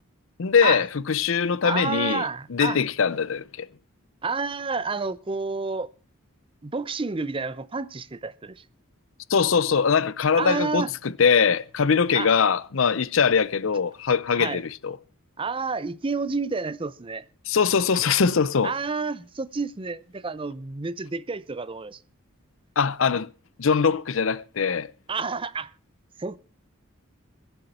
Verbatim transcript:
で、あ、復讐のためにああ、あ、出てきたんだっけ。ああ、あの、こう、ボクシングみたいな、こうパンチしてた人でしそうそうそう。なんかょ。体がごつあくて、髪の毛あ、が、まあ言っちゃあれやけど、は、はげあ、はい。てる人。ああ、イケオジみたいな人ですね。そうそうそうそうそうそう。ああ、そっちですね。だからあの、めっちゃでっかい人かと思いました。あ、あの、ジョン・ロックじゃなくて、ああ、あそ